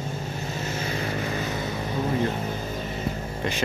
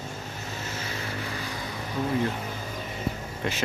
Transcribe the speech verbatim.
Oh iya.